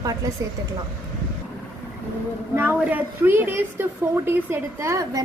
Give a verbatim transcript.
பாட்டில் சேர்த்துக்கலாம். நான் ஒரு three days to four days எடுத்த